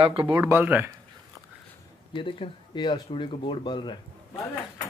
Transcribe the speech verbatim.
आपका बोर्ड बल रहा है, ये देखें ए आर स्टूडियो का बोर्ड बल रहा है।